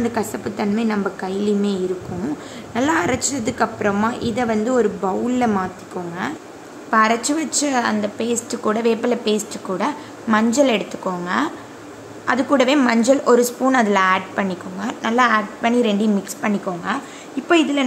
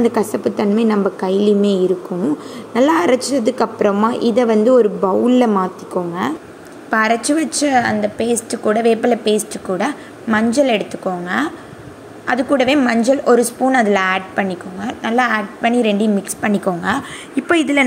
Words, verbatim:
அந்த கசப்புத்தன்மை நம்ம கையிலையுமே இருக்கும். நல்லா அரைச்சதுக்கப்புறமா இதை வந்து ஒரு பவுலில் மாற்றிக்கோங்க. இப்போ அரைச்சி வச்ச அந்த பேஸ்ட்டு கூட வேப்பிலை பேஸ்ட்டு கூட மஞ்சள் எடுத்துக்கோங்க. அது கூடவே மஞ்சள் ஒரு ஸ்பூன் அதில் ஆட் பண்ணிக்கோங்க. நல்லா ஆட் பண்ணி ரெண்டையும் மிக்ஸ் பண்ணிக்கோங்க. இப்போ இதில்